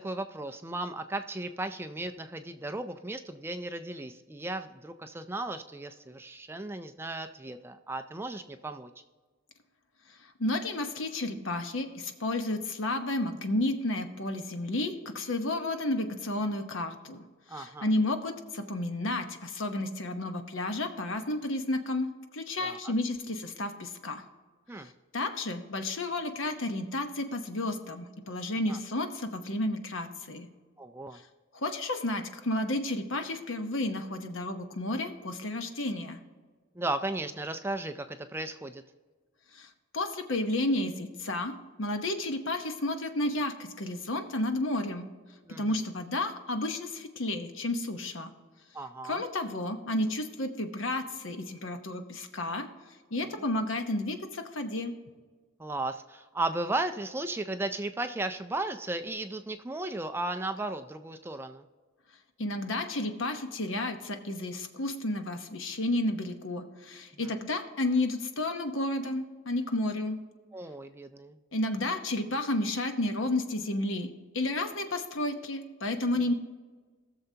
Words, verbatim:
Такой вопрос: "Мам, а как черепахи умеют находить дорогу к месту, где они родились?" И я вдруг осознала, что я совершенно не знаю ответа. А ты можешь мне помочь? Многие морские черепахи используют слабое магнитное поле Земли как своего рода навигационную карту. Ага, Они могут запоминать особенности родного пляжа по разным признакам, включая так. химический состав песка. Хм, Также большую роль играет ориентация по звездам и положению ага. Солнца во время миграции. Ого. Хочешь узнать, как молодые черепахи впервые находят дорогу к морю после рождения? Да, конечно, расскажи, как это происходит. После появления из яйца молодые черепахи смотрят на яркость горизонта над морем, потому Мгм. что вода обычно светлее, чем суша. Ага. Кроме того, они чувствуют вибрации и температуру песка, и это помогает им двигаться к воде. Класс. А бывают ли случаи, когда черепахи ошибаются и идут не к морю, а наоборот, в другую сторону? Иногда черепахи теряются из-за искусственного освещения на берегу, и М. тогда они идут в сторону города, а не к морю. Ой, бедные. Иногда черепахам мешают неровности земли или разные постройки, поэтому они